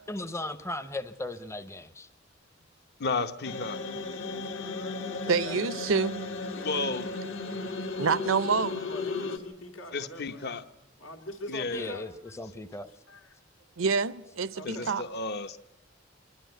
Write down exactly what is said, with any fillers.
Amazon Prime had the Thursday night games. Nah, it's Peacock. They used to. Well, not no more. It's Peacock. Yeah, yeah, it's, it's on Peacock. Yeah, it's a Peacock. It's the, uh,